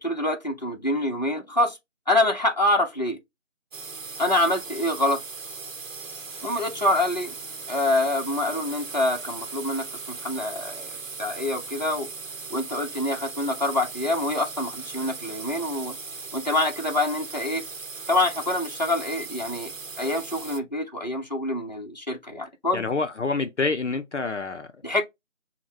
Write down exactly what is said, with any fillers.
قُلت له: "دلوقتي أنتم مدّيني يومين خصم، أنا من حقي أعرف ليه، أنا عملت إيه غلط؟" المهم الHR قال لي آآ هُم قالوا إن أنت كان مطلوب منّك تصميم حملة دعائية وكده و وأنت قُلت إن هي خدت منّك أربع أيام وهي أصلًا ما خدتش منّك إلا يومين و وأنت معنى كده بقى إن أنت إيه طبعًا إحنا كُنّا بنشتغل إيه، يعني أيام شغل من البيت وأيام شغل من الشركة يعني. المهم يعني هو هو متضايق إن أنت ضحكت.